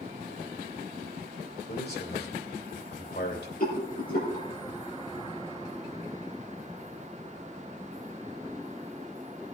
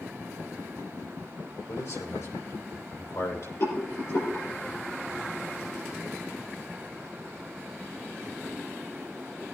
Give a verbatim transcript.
Please say this. Quiet.